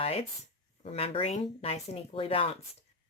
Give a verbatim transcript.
sides, remembering nice and equally balanced.